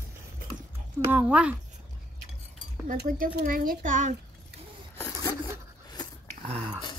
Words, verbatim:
Ngon quá. Mà cô chú Phương ăn với con. À.